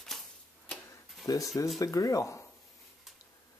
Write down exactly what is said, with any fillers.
This is the grill.